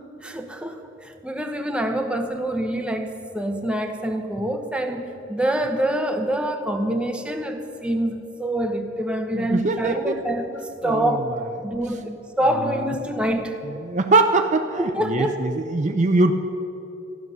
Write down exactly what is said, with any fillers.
Because even I'm a person who really likes uh, snacks and cokes, and the the the combination, it seems so addictive. I mean, I'm trying myself to stop do stop doing this tonight. Yes, yes. You, you, you